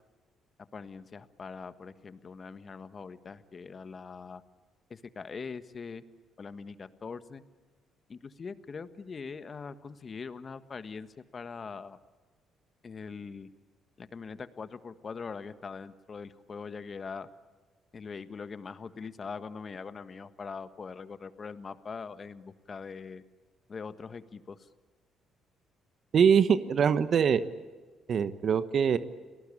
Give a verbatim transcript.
apariencias para, por ejemplo, una de mis armas favoritas que era la S K S o la Mini catorce. Inclusive creo que llegué a conseguir una apariencia para el, la camioneta cuatro por cuatro, ¿verdad? Que está dentro del juego, ya que era el vehículo que más utilizaba cuando me iba con amigos para poder recorrer por el mapa en busca de, de otros equipos. Sí, realmente eh, creo que